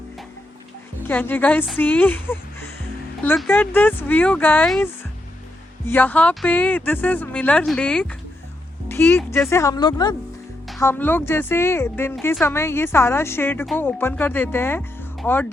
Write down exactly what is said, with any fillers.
Can you guys see? Look at this view, guys. यहाँ पे this is Miller Lake. ठीक जैसे हम लोग ना हम लोग जैसे दिन के समय ये सारा शेड को ओपन कर देते हैं और